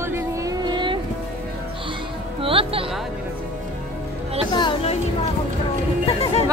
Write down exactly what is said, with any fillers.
Wala pa, wala hindi makakontrol.